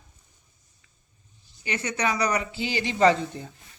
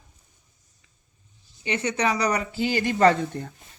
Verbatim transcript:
ਇਸੇ ਤਰ੍ਹਾਂ ਦਾ ਵਰਕ ਹੀ ਇਹਦੀ ਬਾਜੂ ਤੇ ਆ।